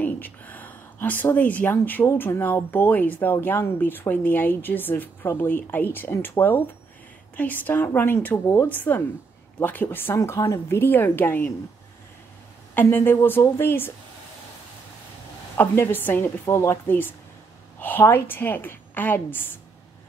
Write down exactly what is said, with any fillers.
change. I saw these young children, they were boys, they were young between the ages of probably eight and twelve. They start running towards them like it was some kind of video game. And then there was all these, I've never seen it before, like these high-tech ads